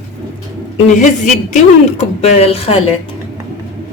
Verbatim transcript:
نهز يدي ونكب الخليط.